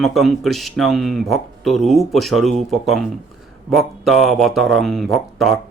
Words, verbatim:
মকং কৃষ্ণং ভক্তরূপস্বরূপকং ভক্তাবতারং ভক্তা